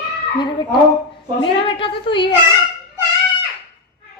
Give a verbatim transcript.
मेरा बेटा मेरा बेटा तो तू ही है।